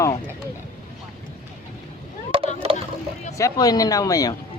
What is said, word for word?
Siapa ini namanya?